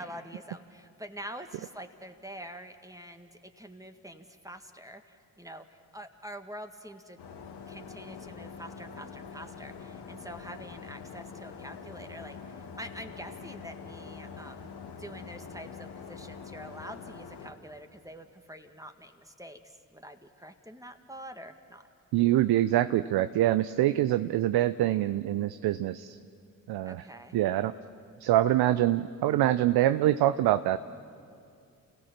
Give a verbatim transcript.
not allowed to use them. But now it's just like they're there and it can move things faster. You know, our, our world seems to continue to move faster and faster and faster. And so having access to a calculator, like I, I'm guessing that me um, doing those types of positions, you're allowed to use a calculator because they would prefer you not make mistakes. Would I be correct in that thought or not? You would be exactly correct. Yeah, mistake is a is a bad thing in in this business. Uh, okay. Yeah, I don't. So I would imagine I would imagine they haven't really talked about that